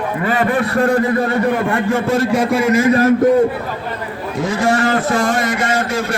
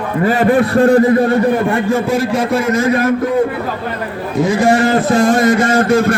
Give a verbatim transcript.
ନୂଆବର୍ଷର ନିଜ ନିଜର ଭାଗ୍ୟ ପରୀକ୍ଷା କରି ନେଇଯାଆନ୍ତୁ। ଏଗାରଶହ ଏଗାରଟି